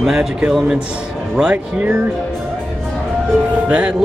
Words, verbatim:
Magic Elements right here. That